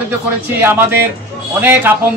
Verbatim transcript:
করেছি আমাদের অনেক আপন